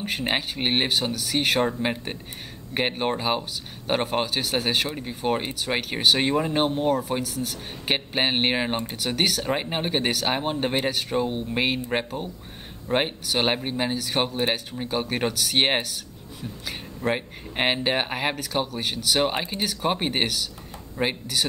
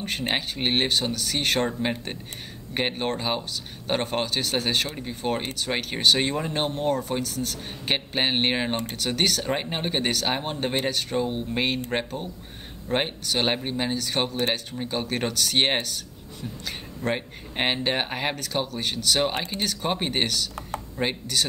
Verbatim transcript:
function actually lives on the C sharp method, get lord house, lord of house, just as I showed you before. It's right here. So you want to know more, for instance, get plan linear and long tail. So this right now, look at this, I'm on the Vedastro main repo, right? So library managers calculate astronomy calculate.cs right, and uh, I have this calculation, so I can just copy this, right? This